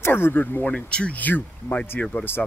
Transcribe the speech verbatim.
Very good morning to you, my dear brothers.